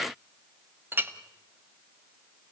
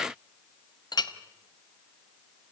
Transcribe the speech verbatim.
(no speech)